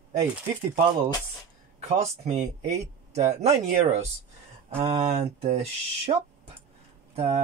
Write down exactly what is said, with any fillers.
hey, fifty bottles cost me eight, uh, nine euros, and the shop that